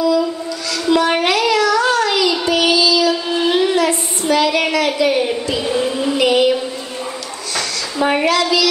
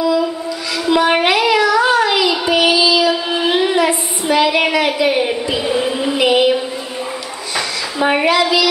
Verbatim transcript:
മഴയായി പെയ്യുന്ന സ്മരണകൾ പിന്നെയും മഴവിൽ